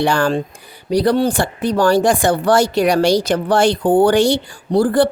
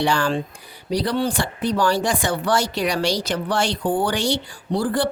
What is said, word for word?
மிகவும் சக்தி வாய்ந்த செவ்வாய்க்கிழமை செவ்வாய் ஹோரை முருக